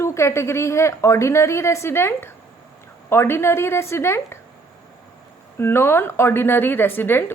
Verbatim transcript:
two category है ordinary resident, ordinary resident, non ordinary resident